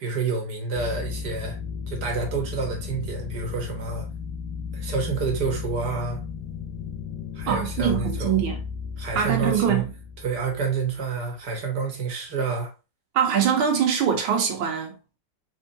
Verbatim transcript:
比如说有名的一些就大家都知道的经典，比如说什么《肖申克的救赎》啊，还有像那种海上钢琴，对，《阿甘正传》啊，《海上钢琴师》啊。啊，《海上钢琴师》我超喜欢。